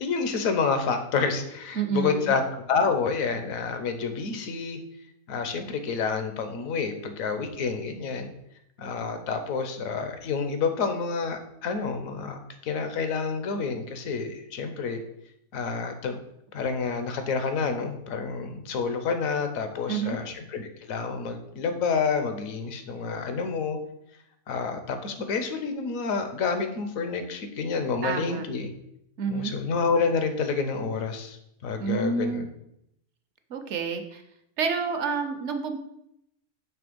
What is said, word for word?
'Yun yung isa sa mga factors bukod Mm. sa trabaho ayan, ah, medyo busy, ah, siyempre kailangan pang umuwi pagka weekend ganyan. Ah, tapos, ah, yung iba pang mga ano, mga kinakailangang gawin kasi siyempre, ah, tab parang, ah, nakatira ka na 'no, parang solo ka na tapos, Mhm. ah, siyempre kailangan mo maglaba, maglinis nung, ah, ano mo, ah, tapos mag-ayos uli ng mga gamit mo for next week ganyan, Tama. mamalengke. Oh, Mhm. so nawawalan na rin talaga ng oras 'pag, ah, gano'n. Hmm, okey. Pero, um, nung bum